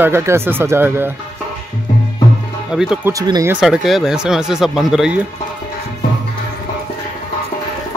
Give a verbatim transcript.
कैसे सजाया गया है। अभी तो कुछ भी नहीं है, सड़कें भैंसे वैसे सब बंद रही है।